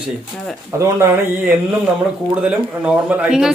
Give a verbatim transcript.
ചെയ്യും. അതുകൊണ്ടാണ് ഈ എന്നും നമ്മൾ കൂടുതലും നോർമൽ ഐറ്റം